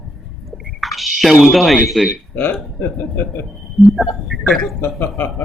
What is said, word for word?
তা উল্টা হয়ে গেছে।